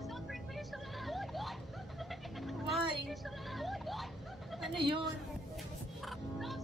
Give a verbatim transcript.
Why? Ano yun?